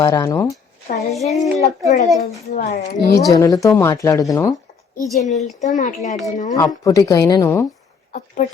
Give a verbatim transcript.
ద్వారాను ఈ జనులతో మాట్లాడుదును ఈ జనులతో మాట్లాడుదును అప్పటికైనను అప్పటి